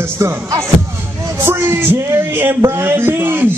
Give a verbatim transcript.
Stuff. Free Jerry and Brian B.